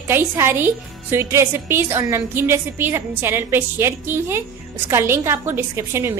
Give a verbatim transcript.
कई सारी sweet recipes और नमकीन रेसिपीज अपने चैनल पे शेयर की हैं, उसका लिंक आपको डिस्क्रिप्शन में